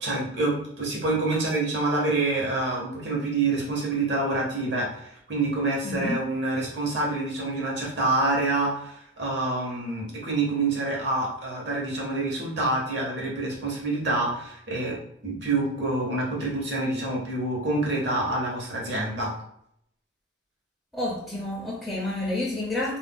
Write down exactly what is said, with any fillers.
ceh, uhm, si può incominciare diciamo ad avere, uhm, un pochino più di responsabilità lavorative, quindi come essere Mh-mh. un responsabile diciamo di una certa area, uhm, e quindi cominciare a, uhm, dare diciamo dei risultati, ad avere più responsabilità e più co una contribuzione diciamo più concreta alla vostra azienda. Ottimo, okay Emanuele, io ti ringraz